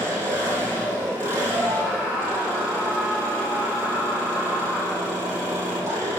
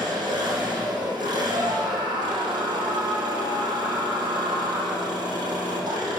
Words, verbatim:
(no speech)